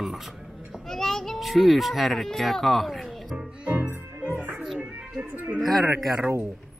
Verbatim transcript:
annos. Syyshärkää kahdelle. Härkäruukku.